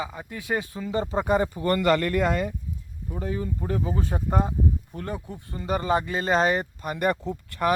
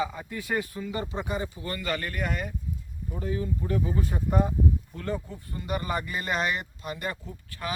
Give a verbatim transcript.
अतिशय सुंदर प्रकारे फुगवण झालेली आहे। थोडं येऊन पुढे बघू शकता, फुलं खूप सुंदर लागलेले आहेत, फांद्या खूप छान